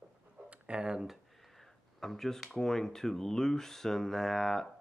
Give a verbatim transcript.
and I'm just going to loosen that